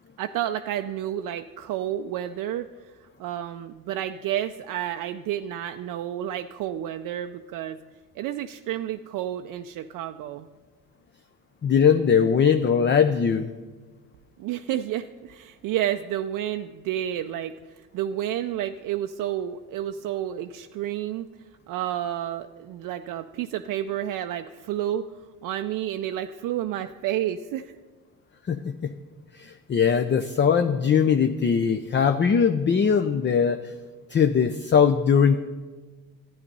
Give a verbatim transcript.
I thought like I knew like cold weather, um, but I guess I, I did not know like cold weather because it is extremely cold in Chicago. Didn't the wind let you? Yeah, yes, the wind did like the wind like it was so it was so extreme. Uh, like a piece of paper had like flew on me and it like flew in my face. Yeah, the sun humidity. Have you been there to the south during